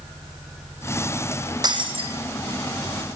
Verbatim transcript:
(no speech)